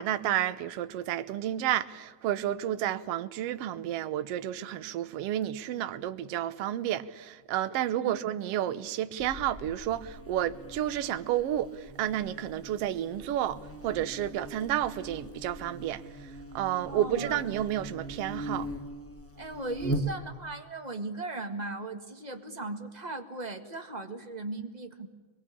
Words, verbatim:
那当然比如说住在东京站或者说住在皇居旁边，我觉得就是很舒服，因为你去哪儿都比较方便。呃，但如果说你有一些偏好，比如说我就是想购物啊、呃，那你可能住在银座或者是表参道附近比较方便。呃，我不知道你有没有什么偏好。哎，我预算的话，因为我一个人嘛，我其实也不想住太贵，最好就是人民币可能